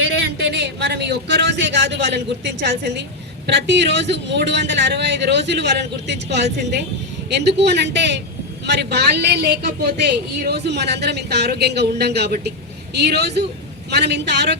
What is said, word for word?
అంటేనే మనం ఈ ఒక్క రోజే కాదు వాళ్ళని గుర్తించాల్సింది, ప్రతిరోజు మూడు వందల అరవై ఐదు రోజులు వాళ్ళని గుర్తించుకోవాల్సిందే. ఎందుకు అని అంటే మరి వాళ్ళే లేకపోతే ఈ రోజు మనందరం ఇంత ఆరోగ్యంగా ఉండం కాబట్టి, ఈ రోజు మనం ఇంత ఆరోగ్య